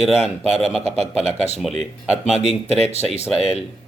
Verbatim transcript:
Iran para makapagpalakas muli at maging threat sa Israel